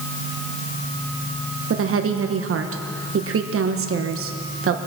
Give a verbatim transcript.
With a heavy, heavy heart, he creaked down the stairs, felt